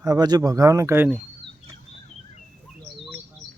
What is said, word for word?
આ બાજુ ભગાવ ને કંઈ નહીં.